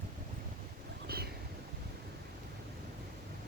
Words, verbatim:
(no speech)